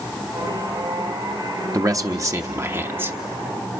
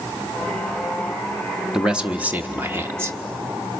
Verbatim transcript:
The rest will be safe in my hands.